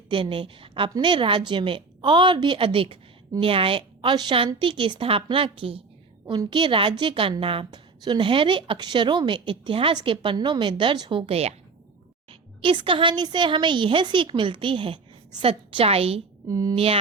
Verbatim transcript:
ने अपने राज्य में और भी अधिक न्याय और शांति की स्थापना की। उनके राज्य का नाम सुनहरे अक्षरों में इतिहास के पन्नों में दर्ज हो गया। इस कहानी से हमें यह सीख मिलती है, सच्चाई, न्याय